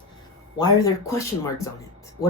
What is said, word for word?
Why are there question marks on it? What